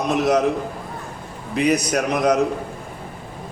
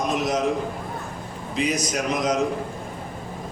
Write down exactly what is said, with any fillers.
రాములు గారు, బిఎస్ శర్మ గారు,